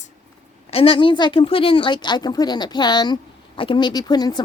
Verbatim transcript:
And that means I can put in, like, I can put in a pen. I can maybe put in some